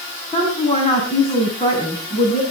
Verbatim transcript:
Those who are not easily frightened would